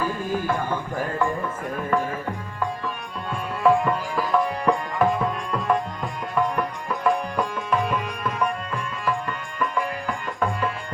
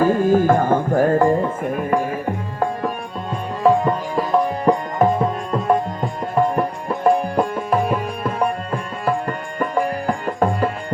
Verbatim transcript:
(no speech)